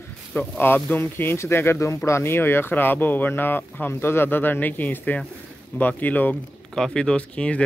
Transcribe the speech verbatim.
तो आप दुम खींचते हैं, अगर दुम पुरानी हो या ख़राब हो, वरना हम तो ज़्यादातर नहीं खींचते हैं, बाकी लोग काफ़ी दोस्त खींच